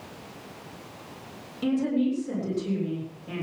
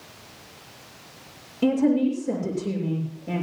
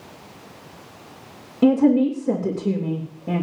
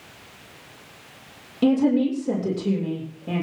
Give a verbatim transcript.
Aunt Anise sent it to me, Aunt